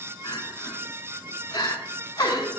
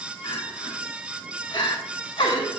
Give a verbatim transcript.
(no speech)